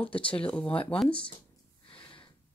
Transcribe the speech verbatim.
the two little white ones.